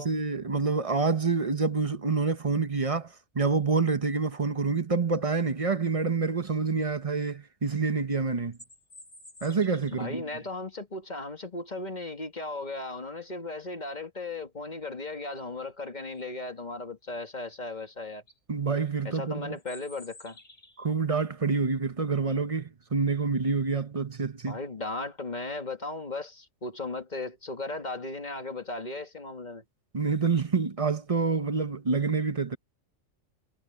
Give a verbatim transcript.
से मतलब आज जब उस उन्होंने फ़ोन किया या वो बोल रहे थे कि मैं फ़ोन करूँगी, तब बताया नहीं क्या कि मैडम मेरे को समझ नहीं आया था ये, इसलिए नहीं किया मैंने? ऐसे कैसे कर भाई ने दिया? तो हमसे पूछा हमसे पूछा भी नहीं कि क्या हो गया, उन्होंने सिर्फ ऐसे ही डायरेक्ट फोन ही कर दिया कि आज होमवर्क करके नहीं ले गया है तुम्हारा बच्चा, ऐसा ऐसा है वैसा है यार। भाई फिर तो ऐसा तो मैंने पहले बार देखा। खूब डांट पड़ी होगी फिर तो, घर वालों की सुनने को मिली होगी आप तो अच्छी अच्छी। भाई डांट मैं बताऊं बस, पूछो मत। शुक्र है दादी जी ने आके बचा लिया इसी मामले में। नहीं तो आज तो मतलब लगने भी थे।